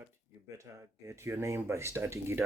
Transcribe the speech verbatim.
You better get your name by starting it up.